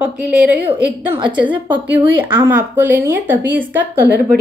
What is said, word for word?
पकी ले रही हूँ, एकदम अच्छे से पकी हुई आम आपको लेनी है, तभी इसका कलर बढ़िया